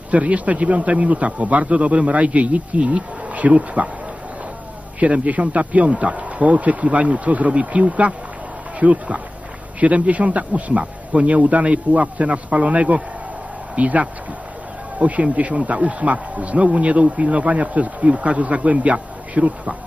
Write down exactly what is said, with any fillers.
czterdziesta dziewiąta minuta po bardzo dobrym rajdzie Yiki wśród trwa. siedemdziesiąta piąta po oczekiwaniu, co zrobi piłka, wśród trwa. siedemdziesiąta ósma po nieudanej pułapce na spalonego, Bizacki. osiemdziesiąta ósma znowu nie do upilnowania przez piłkarzy Zagłębia, wśród trwa.